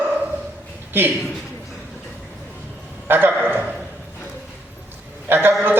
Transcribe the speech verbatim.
কি? একাগ্রতা। একাগ্রতা